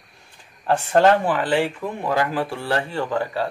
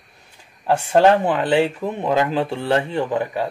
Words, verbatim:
আসসালামু আলাইকুম ওয়া রাহমাতুল্লাহি ওয়া বারাকাতুহু।